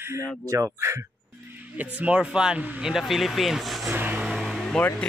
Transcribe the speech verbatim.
Joke. It's more fun in the Philippines. More